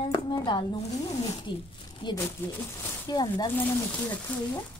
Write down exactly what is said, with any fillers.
मैं डाल दूंगी ये मिट्टी। ये देखिए इसके अंदर मैंने मिट्टी रखी हुई है।